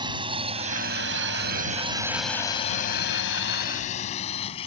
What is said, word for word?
(no speech)